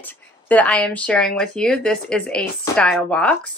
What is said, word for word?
that I am sharing with you. This is a style box.